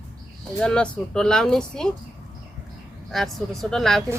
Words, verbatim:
এজন্য ছোট লাউ নিছি আর ছোট ছোট লাউ কিন্তু